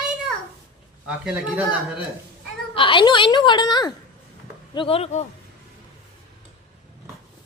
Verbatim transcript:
आंखें लगी रहंदा फिर ਇਹਨੂੰ ਇਹਨੂੰ ਫੜੋ ਨਾ ਰੁਕੋ ਰੁਕੋ